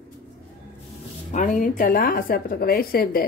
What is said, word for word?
आणि त्याला अशा प्रकारे शेप द्यायचा.